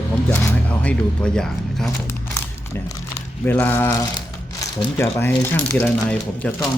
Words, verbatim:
ผมจะเอาให้ดูตัวอย่างนะครับผมเนี่ยเวลาผมจะไปให้ช่างกีรนัยผมจะต้อง